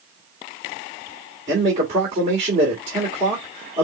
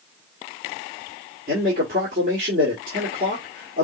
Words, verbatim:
and make a proclamation that at ten o'clock